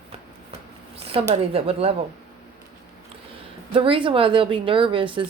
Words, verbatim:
somebody that would level. The reason why they'll be nervous is